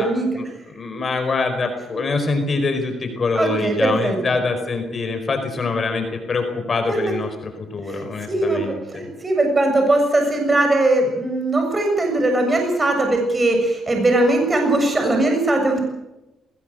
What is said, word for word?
Ma guarda, ne ho sentite di tutti i colori Okay, già, ho iniziato perfetto. a sentire, infatti sono veramente preoccupato per il nostro futuro, Sì, vabbè onestamente. sì, per quanto possa sembrare mhmm, non fraintendere la mia risata perché è veramente angoscia la mia risata è un